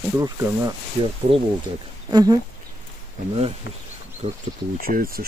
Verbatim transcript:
Стружка, она, я пробовал так, угу. Она как-то получается,